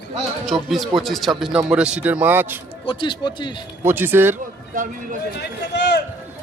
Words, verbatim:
চব্বিশ পঁচিশ ছাব্বিশ নম্বরের সিটের মাছ পঁচিশ পঁচিশ পঁচিশের